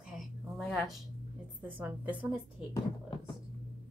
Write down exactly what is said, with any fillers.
Okay, oh my gosh, it's this one. This one is taped closed.